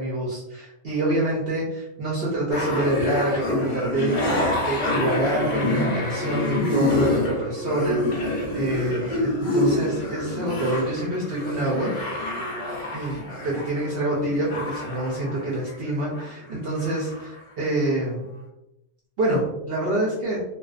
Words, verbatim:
amigos. Y obviamente no se trata solo de hablar, hay que tratar de equilibrar en la atención en todo de la otra persona. Eh, entonces, ese es algo que yo siempre estoy con agua, y- pero tiene que ser agua tibia porque si no siento que lastima. Entonces, eh, bueno, la verdad es que